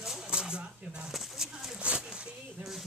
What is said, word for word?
drop to about three hundred fifty feet. There was